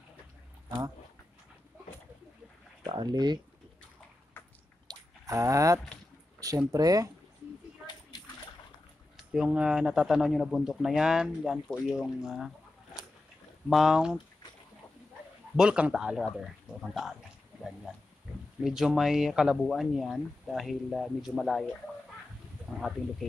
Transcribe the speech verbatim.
Ha? Tali. At syempre yung uh, natatanaw nyo na bundok na yan, yan po yung uh, Mount Bulkang Taal rather. Bulkang Taal. Yan, yan. Medyo may kalabuan yan dahil uh, medyo malayo ang ating location.